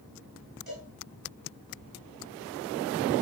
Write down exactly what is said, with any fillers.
(no speech)